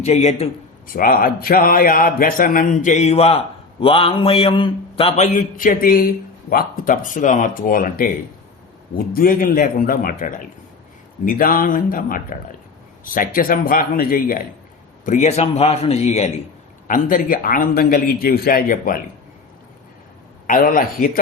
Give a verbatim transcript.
జయతు స్వాధ్యాయాభ్యసనం చైవ వాంగ్మయం తపయుచ్యతే. వాక్కు తపస్సుగా మార్చుకోవాలంటే ఉద్వేగం లేకుండా మాట్లాడాలి, నిదానంగా మాట్లాడాలి, సత్య సంభాషణ చేయాలి, ప్రియ సంభాషణ చేయాలి, అందరికీ ఆనందం కలిగించే విషయాలు చెప్పాలి. అలా హిత